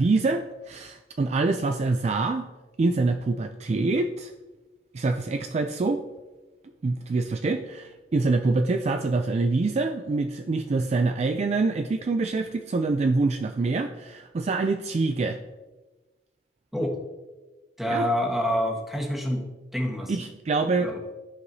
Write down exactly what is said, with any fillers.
Wiese und alles, was er sah in seiner Pubertät, ich sage das extra jetzt so, du wirst verstehen, in seiner Pubertät saß er da auf einer Wiese mit nicht nur seiner eigenen Entwicklung beschäftigt, sondern dem Wunsch nach mehr und sah eine Ziege. Oh, da ja. äh, kann ich mir schon denken, was... Ich glaube...